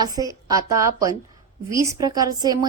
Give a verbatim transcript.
असे आता आपण वीस प्रकारचे